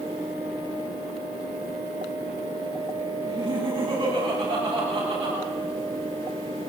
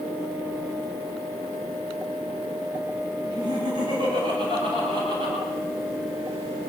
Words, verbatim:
(no speech)